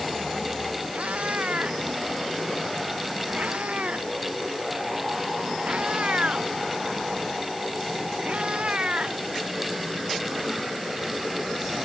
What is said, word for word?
(no speech)